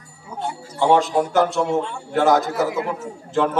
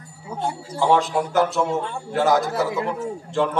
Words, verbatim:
আমার সন্তান সম যারা আছে তারা তখন জন্ম